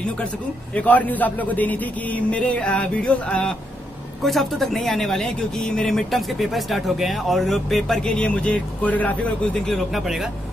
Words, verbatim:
Continue कर सकूं। एक और न्यूज आप लोगों को देनी थी कि मेरे वीडियोस कुछ हफ्तों तक नहीं आने वाले हैं क्योंकि मेरे मिड टर्म्स के पेपर स्टार्ट हो गए हैं और पेपर के लिए मुझे कोरियोग्राफी को कुछ दिन के लिए रोकना पड़ेगा।